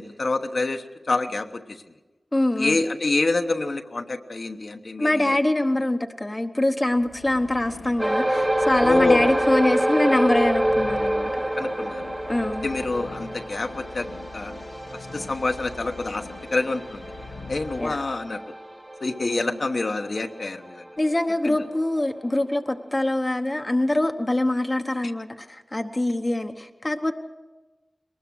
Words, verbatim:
తర్వాత గ్రాడ్యుయేషన్‌కి చాలా గ్యాప్ వచ్చేసింది. హ్మ్. ఏ హ్మ్. అంటే ఏ విధంగా మిమ్మల్ని కాంటాక్ట్ అయ్యింది? అంటే మా మీరు డ్యాడీ నంబర్ ఉంటది కదా! ఇప్పుడు స్లామ్ బుక్స్‌లో అంతా రాస్తాం గదా! సో, అలా మా ఓహ్! డ్యాడీకి ఫోన్ చేసి నా నంబర్ కనుక్కున్నారనమాట. కనుక్కున్నారు. ఆ! అయితే మీరు అంత గ్యాప్ వచ్చాక ఫస్ట్ సంభాషణ చాలా కొద్దిగా ఆసక్తికరంగా ఉంటుంది. "ఏయ్! నువ్వా?" యాహ్! అన్నట్టు. సో, ఇక ఎలా మీరు అది రియాక్ట్ అయ్యారు నిజంగా? నిజంగా చెప్పిండ్రు. గ్రూపు గ్రూప్‌లో కొత్తలో కాగా అందరూ భలే మాట్లాడతారనమాట. అది, ఇది అని. కాకపోతే